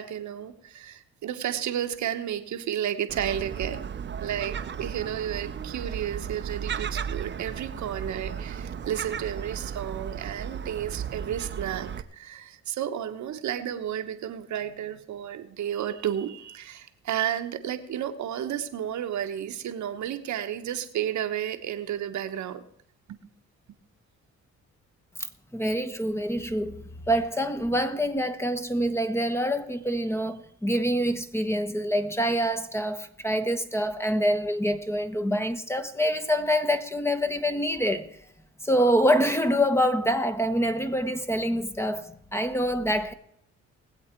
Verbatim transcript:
you know you know festivals can make you feel like a child again, like you know you are curious, you're ready to explore every corner, listen to every song and taste every snack. So almost like the world become brighter for a day or two, and like you know all the small worries you normally carry just fade away into the background. Very true, very true. But some one thing that comes to me is like there are a lot of people, you know, giving you experiences like try our stuff, try this stuff, and then we'll get you into buying stuffs. Maybe sometimes that you never even needed. So what do you do about that? I mean, everybody's selling stuff. I know that